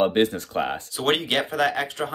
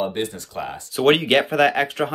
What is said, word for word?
business class. So what do you get for that extra